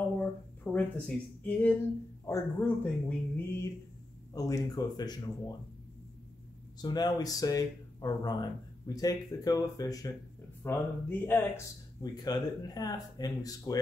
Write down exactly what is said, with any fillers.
our parentheses. In our grouping, we need a leading coefficient of one. So now we say our rhyme. We take the coefficient in front of the x, we cut it in half, and we square